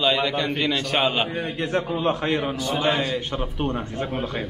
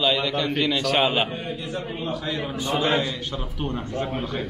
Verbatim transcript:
الله إذا كان جينا إن شاء الله. جزاكم الله خيرا والله شرفتونا، جزاكم الله خير.